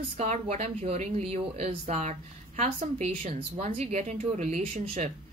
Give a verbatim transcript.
This card, what I'm hearing, Leo, is that have some patience. Once you get into a relationship,